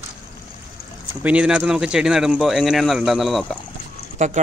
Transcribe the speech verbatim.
അപ്പോൾ ഇനി ഇതിനകത്ത് നമുക്ക് ചെടി നടുമ്പോൾ എങ്ങനെയാണ് നടേണ്ടതെന്നുള്ളത് നോക്കാം. തക്കാളി